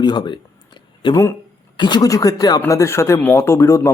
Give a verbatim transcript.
তৈরি হবে এবং কিছু কিছু ক্ষেত্রে আপনাদের সাথে মতবিরোধ